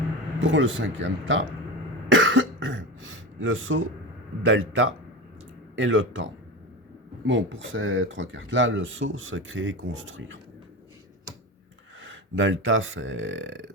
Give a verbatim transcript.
Pour le cinquième tas, le saut delta et le temps. Bon, pour ces trois cartes-là, le saut, c'est créer, construire. Delta, c'est